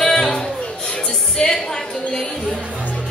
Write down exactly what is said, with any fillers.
To sit like a lady.